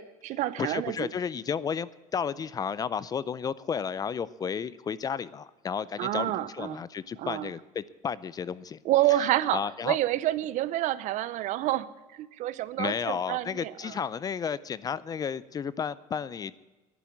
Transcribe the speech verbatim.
是到台湾的？不是不是，就是已经我已经到了机场，然后把所有东西都退了，然后又回回家里了，然后赶紧找旅行社嘛，去去办这个被办这些东西。我我还好，我以为说你已经飞到台湾了，然后说什么都没有。那个机场的那个检查，那个就是办办理